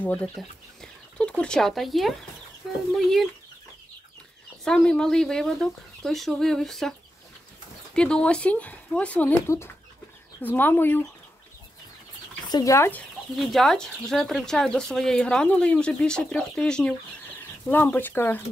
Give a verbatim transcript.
виводити. Тут курчата є мої. Самий малий виводок, той, що вивівся під осінь. Ось вони тут з мамою сидять, їдять, вже привчаю до своєї гранули, їм вже більше трьох тижнів. Лампочка